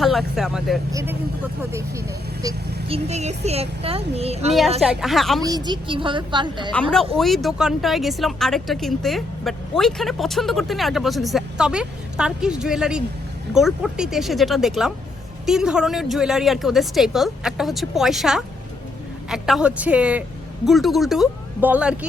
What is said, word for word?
ভালো লাগছে আমাদের। এটা কিন্তু কোথাও দেখিনি, কিনতে গেছি একটা নিয়ে আসা। হ্যাঁ, আমি যে কিভাবে পাল্টায়, আমরা ওই দোকানটায় গেছিলাম আরেকটা কিনতে, বাট ওইখানে পছন্দ করতে নিয়ে আরেকটা পছন্দ হয়েছে। তবে টার্কিশ জুয়েলারি গোল্ডপট্টিতে এসে যেটা দেখলাম, তিন ধরনের জুয়েলারি আর কি ওদের স্টেপল। একটা হচ্ছে পয়সা, একটা হচ্ছে গুলটু গুলটু বল আর কি,